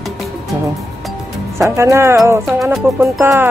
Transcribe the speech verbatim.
Oh. Saan ka na? Oh, saan ka na pupunta?